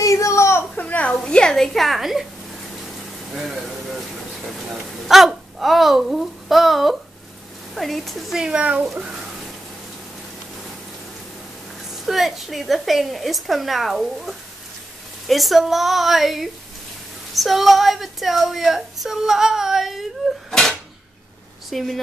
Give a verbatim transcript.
See the alarm coming out? Yeah, they can. Wait, wait, wait, wait, oh, oh, oh. I need to zoom out. Literally, the thing is coming out. It's alive. It's alive, I tell you. It's alive. Zooming out.